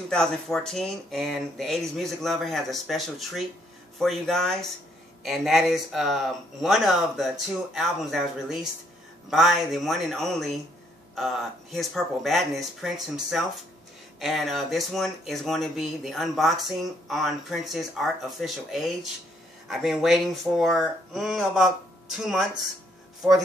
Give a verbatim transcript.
two thousand fourteen, and the eighties Music Lover has a special treat for you guys, and that is um, one of the two albums that was released by the one and only uh, His Purple Badness, Prince himself. And uh, this one is going to be the unboxing on Prince's Art Official Age. I've been waiting for mm, about two months